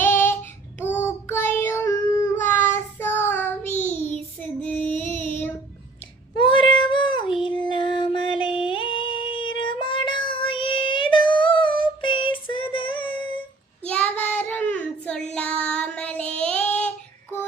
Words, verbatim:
பூக்களும் வாசம் வீசுது. உறவும் இல்லாமலே இருமனம் ஏதோ பேசுது. எவரும் சொல்லாமலே